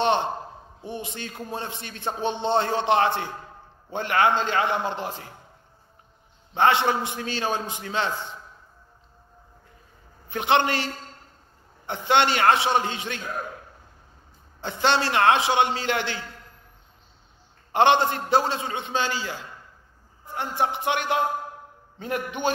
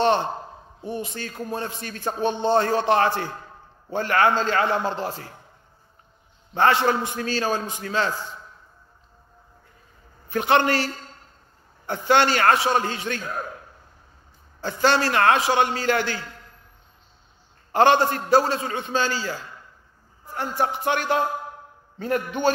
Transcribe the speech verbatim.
الله أوصيكم ونفسي بتقوى الله وطاعته والعمل على مرضاته. معاشر المسلمين والمسلمات، في القرن الثاني عشر الهجري الثامن عشر الميلادي أرادت الدولة العثمانية أن تقترض من الدول